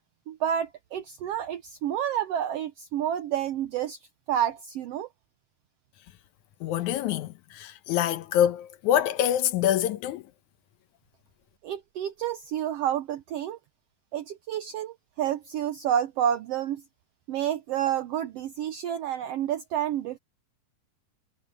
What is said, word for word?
but it's not it's more about it's more than just facts, you know. What do you mean? Like, uh, what else does it do? It teaches you how to think. Education helps you solve problems, make a good decision, and understand. Dif-